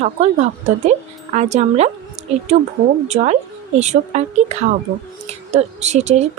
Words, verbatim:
সকল ভক্তদের আজ আমরা একটু ভোগ জল এসব আর কি খাওয়াবো। তো সেটারই